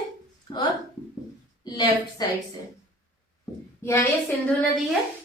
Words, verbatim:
और left side से। यहाँ ये सिंधु नदी है,